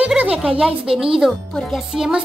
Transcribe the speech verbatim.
Me alegro de que hayáis venido, porque así hemos